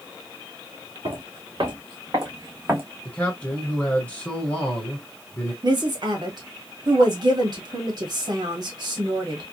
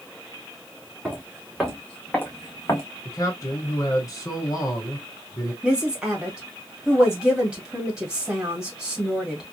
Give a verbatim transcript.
The captain, who had so long been... Missus Abbott, who was given to primitive sounds, snorted.